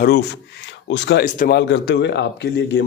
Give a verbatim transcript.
हरूफ, उसका इस्तेमाल करते हुए आपके लिए गेम